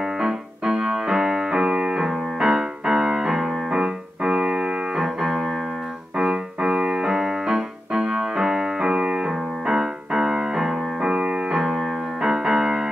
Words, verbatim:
(no speech)